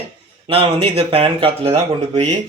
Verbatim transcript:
நான் வந்து இந்த ஃபேன் காற்றுல தான் கொண்டு போய்